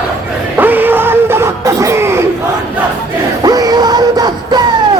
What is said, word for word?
We want democracy. We want justice.